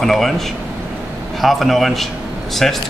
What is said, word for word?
an orange, half an orange zest,